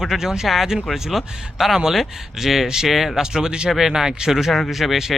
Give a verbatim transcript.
যখন সে আয়োজন করেছিল তার আমলে যে সে রাষ্ট্রপতি হিসেবে না স্বৈরশাসক হিসেবে সে